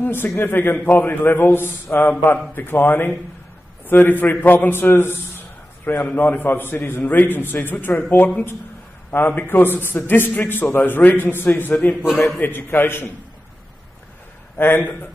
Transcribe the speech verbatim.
Significant poverty levels, uh, but declining. thirty-three provinces, three hundred ninety-five cities and regencies, which are important uh, because it's the districts or those regencies that implement education. And